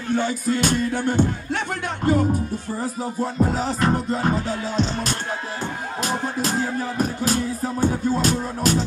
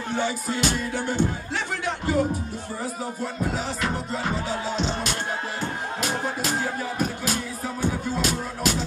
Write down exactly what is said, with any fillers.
Like C D, them level that youth. The first love one, my last, my grandmother, last, my brother, then. Over the same yard, the niece, some of you have run out.